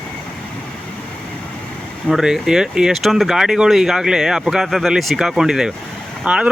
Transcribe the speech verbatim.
ನೋಡಿರಿ ಎಷ್ಟೊಂದು ಗಾಡಿಗಳು ಈಗಾಗಲೇ ಅಪಘಾತದಲ್ಲಿ ಸಿಕ್ಕಾಕೊಂಡಿದ್ದಾವೆ. ಆದರೂ